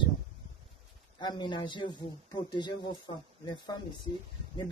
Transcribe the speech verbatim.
Aménagez-vous, protégez vos femmes. Les femmes ici,